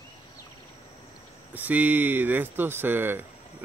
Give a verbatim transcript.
Sí, de estos... Eh,